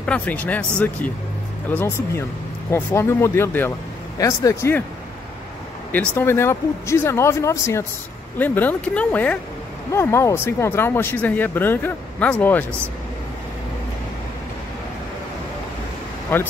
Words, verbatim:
pra frente, né? Essas aqui, elas vão subindo, conforme o modelo dela. Essa daqui, eles estão vendendo ela por dezenove mil e novecentos. Lembrando que não é normal você encontrar uma X R E branca nas lojas. Olha pra